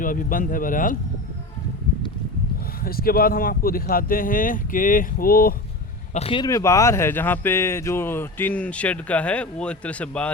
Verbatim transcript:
जो अभी बंद है बहरहाल। इसके बाद हम आपको दिखाते हैं कि वो आखिर में बार है जहाँ पे जो टिन शेड का है वो एक तरह से बार